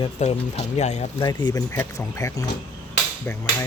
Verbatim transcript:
จะเติมถังใหญ่ครับได้ทีเป็นแพ็คสองแพ็คนะแบ่งมาให้